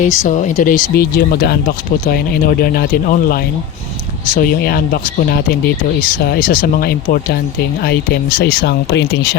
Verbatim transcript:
So in today's video, mag-unbox po tayo ng in-order natin online. So yung i-unbox po natin dito is uh, isa sa mga importanteng item sa isang printing shop.